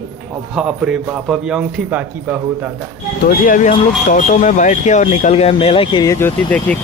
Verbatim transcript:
और बाप रे बाप, अभी अंगूठी बाकी बा हो दादा। तो जी अभी हम लोग टोटो में बैठ के और निकल गए मेला के लिए। जो चीज देखिए